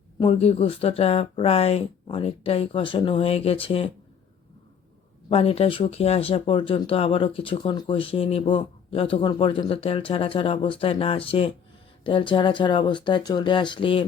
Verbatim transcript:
মুরগির গোস্তটা প্রায় অনেকটাই কষানো হয়ে গেছে। পানিটা শুকিয়ে আসা পর্যন্ত আবারও কিছুক্ষণ কষিয়ে নিব, যতক্ষণ পর্যন্ত তেল ছাড়া ছাড়া অবস্থায় না আসে। তেল ছাড়া ছাড়া অবস্থায় চলে আসলে